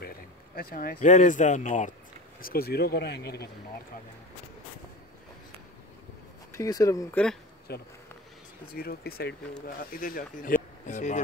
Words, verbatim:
अच्छा where is the north, इसको zero करो एंगल का तो नॉर्थ आ जाएगा। ठीक है सर, अब करें चलो, जीरो की साइड पे होगा, इधर जाके